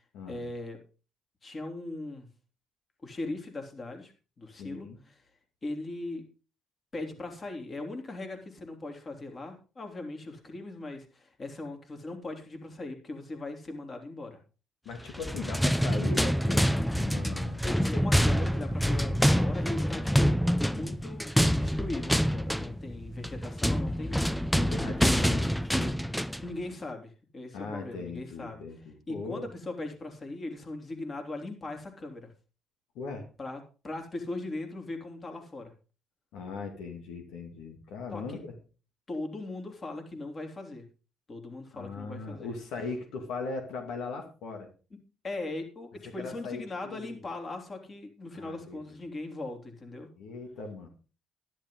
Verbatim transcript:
Hã. Eh, tinha um o xerife da cidade, do silo, Sim. ele pede pra sair. É a única regra que você não pode fazer lá. Obviamente os crimes, mas essa é uma que você não pode pedir pra sair, porque você vai ser mandado embora. Mas tipo assim, dá pra sair Tem uma câmera que dá pra ver fora e tá, tipo, muito destruído. Não tem vegetação, não tem ninguém sabe. Esse é o Ah, problema, ninguém entendi, sabe. entendi. E quando a Pô. pessoa pede pra sair, eles são designados a limpar essa câmera, Ué? pra para as pessoas de dentro ver como tá lá fora. Ah, entendi, entendi. Só que Caramba. todo mundo fala que não vai fazer. Todo mundo fala que não vai Ah, o fazer. sair que tu fala é trabalhar lá fora. É, o Pensei tipo, que eles era são sair, designados a tipo limpar lá, só que no final Ah, das contas entendi. ninguém volta, entendeu? Eita, mano.